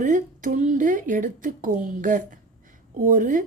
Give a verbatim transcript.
ஒரு துண்டு எடுத்துக்கோங்க. ஒரு